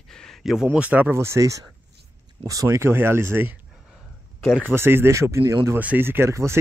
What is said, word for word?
E eu vou mostrar pra vocês o sonho que eu realizei. Quero que vocês deixem a opinião de vocês e quero que vocês